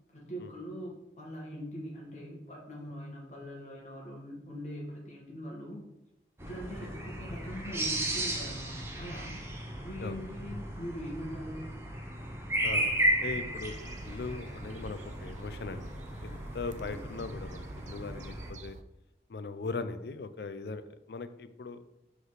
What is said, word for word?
ప్రతి హ్మ్. ఒక్కళ్ళు వాళ్ళ ఇంటిని అంటే పట్టణంలో అయినా, పల్లెల్లో అయినా వాళ్ళు ఉం ఉండే ప్రతి ఇంటిని వాళ్ళు ఎట్లంటే ఒక్కొక్క రకంగా ఊహిస్తూ ఉంటారనమాట. అలా మీ ఓకే. ఇంటిని మీరు ఏమంటారు? ఆ! అంటే ఇప్పుడు ఇల్లు అనేది మనకొక ఎమోషన్ అండి. ఎంత బయటున్నా గూడా మనకి ఇల్లు గాని, లేకపోతే మన ఊరనేది ఒక ఇద మనకి ఇప్పుడు